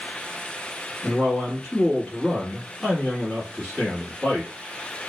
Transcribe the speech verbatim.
And while I'm too old to run, I'm young enough to stand and fight.